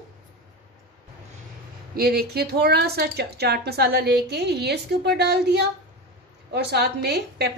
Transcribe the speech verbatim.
ये देखिए थोड़ा सा चाट मसाला लेके ये इसके ऊपर डाल दिया और साथ में पेपर